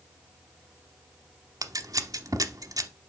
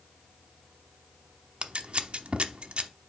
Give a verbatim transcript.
(no speech)